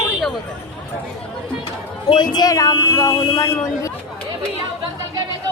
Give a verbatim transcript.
ওই যে রাম হনুমান মন্দির।